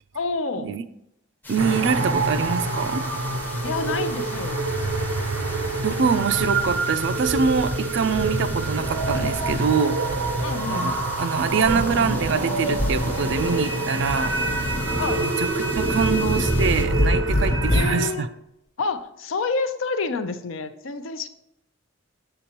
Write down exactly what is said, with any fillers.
エおお、ビ、見られたことありますか？いや、ないんですよ。すごい面白かったです。私も一回も見たことなかったんですけど、うんうん。まあ、あの、アリアナ・グランデが出てるっていうことで見に行ったら、はい。めちゃくちゃ感動して泣いて帰ってきました。あ、そういうストーリーなんですね。全然し